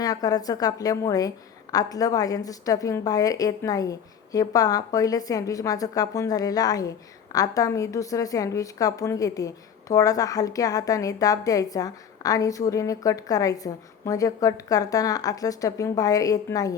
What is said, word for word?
आकाराचं कापल्यामुळे आतलं भाज्यांचं स्टफिंग बाहेर येत नाही. हे पहा, पहिलं सँडविच माझं कापून झालेलं आहे. आता मी दुसरं सँडविच कापून घेते. थोडासा हलक्या हाताने दाब द्यायचा आणि सुरीने कट करायचं, म्हणजे कट करताना आतलं स्टफिंग बाहेर येत नाही.